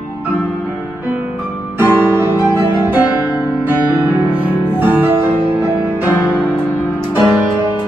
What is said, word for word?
(no speech)